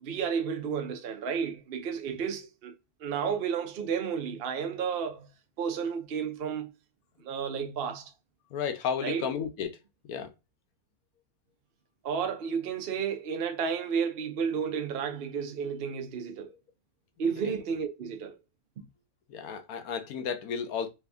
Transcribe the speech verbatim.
we are able to understand, right? Because it is n- now belongs to them only. I am the person who came from uh, like past, Right. How will you right? communicate? Yeah. Or you can say in a time where people don't interact because anything is digital, Yeah. everything is digital. Yeah. I, I think that will all